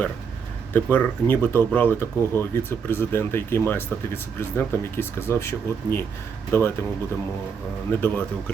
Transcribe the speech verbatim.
Тепер нібито обрали такого віце-президента, який має стати віце-президентом, який сказав, що от ні, давайте ми будемо не давати Україні